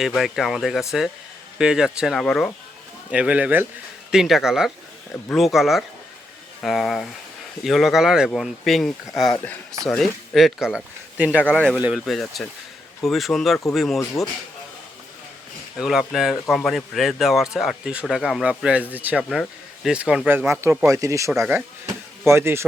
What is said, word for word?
এই বাইকটা আমাদের কাছে পেয়ে যাচ্ছেন আবারও অ্যাভেলেবেল তিনটা colour, blue colour, yellow colour এবং পিঙ্ক সরি রেড কালার, তিনটা কালার অ্যাভেলেবেল পেয়ে যাচ্ছেন। খুবই সুন্দর, খুবই মজবুত। এগুলো আপনার কোম্পানি প্রাইস দেওয়া আছে আটত্রিশশো টাকা, আমরা প্রাইস দিচ্ছি আপনার ডিসকাউন্ট প্রাইস মাত্র পঁয়ত্রিশশো টাকায়। পঁয়ত্রিশশো